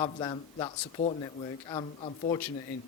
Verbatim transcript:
have them, that support network. I'm, I'm fortunate in